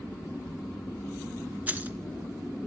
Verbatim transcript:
(no speech)